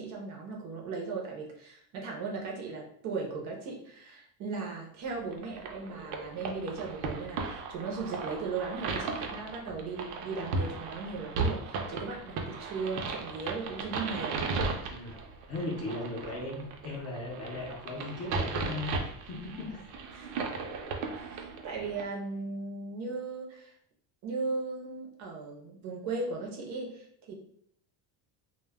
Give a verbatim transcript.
chị trong nhóm là cũng lấy rồi, tại vì nói thẳng luôn là các chị là tuổi của các chị là theo bố mẹ và ông bà là nên đi lấy chồng rồi, nên là chúng nó rụt rịch lấy từ lâu lắm. Thì chị cũng đã bắt đầu đi đi làm việc chúng nó nhiều lắm rồi. Chị các bạn làm việc chưa, chuyện nhé cũng chưa biết nhiều. Thế thì chị làm được vậy, em là lại đại học lâu trước. Tại vì như như ở vùng quê của các chị thì